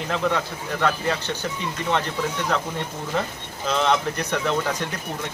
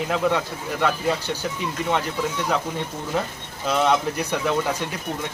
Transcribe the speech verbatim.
महिनाभर रात्री रात्री अक्षरशः तीन तीन वाजेपर्यंत जागून हे पूर्ण आपलं जे सजावट असेल ते पूर्ण